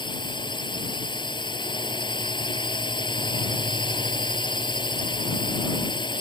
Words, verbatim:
(no speech)